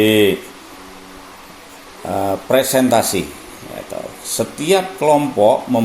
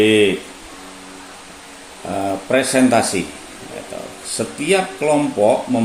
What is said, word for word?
Di uh, presentasi, setiap kelompok